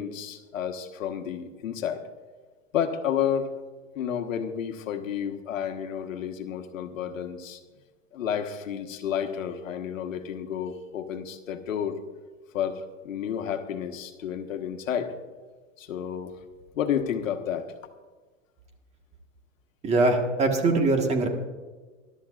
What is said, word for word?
us from the inside. But our, you know when we forgive and you know release emotional burdens, life feels lighter, and you know letting go opens the door for new happiness to enter inside. So what do you think of that? Yeah, absolutely. You are saying right.